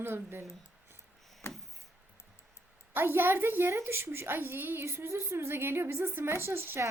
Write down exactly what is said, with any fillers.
öldürelim. Ay yerde yere düşmüş. Ay üstümüze üstümüze geliyor. Bizi ısırmaya çalışacak.